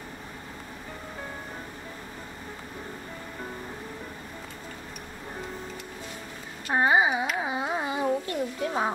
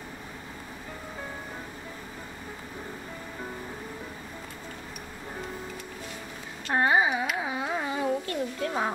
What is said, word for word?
아, 아, 아, 오기 눕지 마.